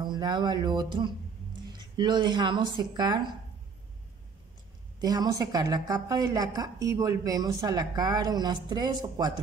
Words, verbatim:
a un lado al otro, lo dejamos secar, dejamos secar la capa de laca y volvemos a lacar unas tres o cuatro